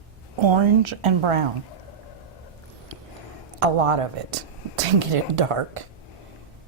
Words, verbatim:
orange and brown. A lot of it to get it dark.